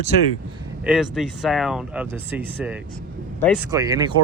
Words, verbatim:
Two is the sound of the C six. Basically, any horse